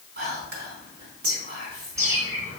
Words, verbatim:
Welcome to our